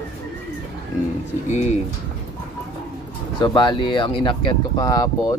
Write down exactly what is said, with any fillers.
Hmm, sige. So bali ang inakyat ko kahapon